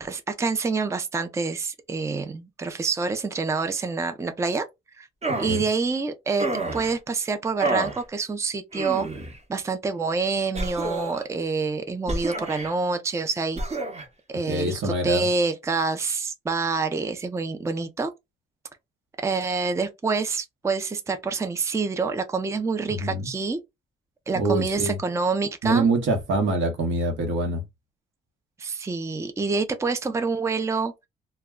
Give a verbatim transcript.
as- acá enseñan bastantes eh, profesores, entrenadores en la, en la playa. Y de ahí eh, puedes pasear por Barranco, que es un sitio bastante bohemio, eh, es movido por la noche, o sea, hay Ok, eh, eso no era. discotecas, bares, es muy bonito. Eh, después puedes estar por San Isidro, la comida es muy rica Ujú. aquí, la Uy, comida es sí. Tiene económica, mucha fama la comida peruana. sí, y de ahí te puedes tomar un vuelo